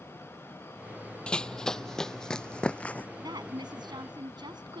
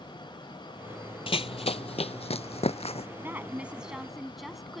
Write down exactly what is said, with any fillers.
That Missus Johnson just